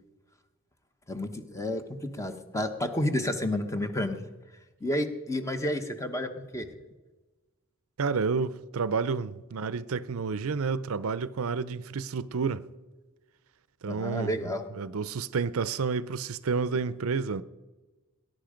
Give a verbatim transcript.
É muito é complicado. Tá, tá corrida essa semana também para mim. E aí, e, mas e aí, você trabalha com o quê? Cara, eu trabalho na área de tecnologia, né? Eu trabalho com a área de infraestrutura. Ah, Então, legal. eu dou sustentação aí para os sistemas da empresa.